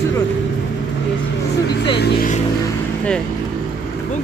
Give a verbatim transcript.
술은 있어야지. 네.